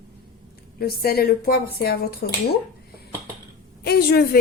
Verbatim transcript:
Le sel et le poivre, c'est à votre goût. Et je vais